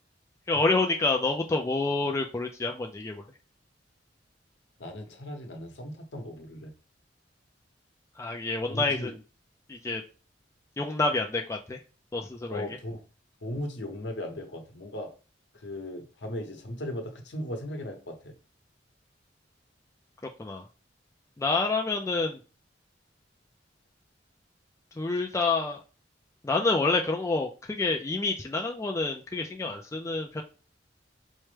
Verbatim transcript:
이거 어려우니까 너부터 뭐를 고를지 한번 얘기해볼래? 나는 차라리 나는 썸 탔던 거 고를래. 아, 이게 원나잇은 도무지 이게 용납이 안 될 것 같아? 너 어 스스로에게? 도, 도무지 용납이 안 될 것 같아. 뭔가 그 밤에 이제 잠자리마다 그 친구가 생각이 날 것 같아. 그렇구나. 나라면은 둘 다, 나는 원래 그런 거 크게 이미 지나간 거는 크게 신경 안 쓰는 편,